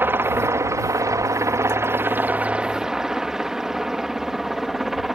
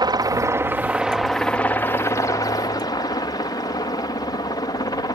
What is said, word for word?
(no speech)